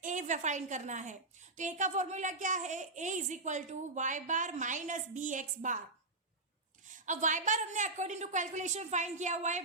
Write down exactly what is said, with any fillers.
ए find करना है। तो ए का फॉर्मूला क्या है, ए is equal to Y bar minus B x बार। अब वाई बार हमने अकॉर्डिंग टू कैलकुलेशन फाइंड किया हुआ है